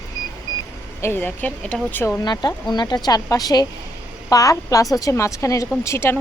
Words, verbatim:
এই দেখেন এটা হচ্ছে ওড়নাটা, ওড়নাটা চারপাশে পার প্লাস হচ্ছে মাঝখানে এরকম ছিটানো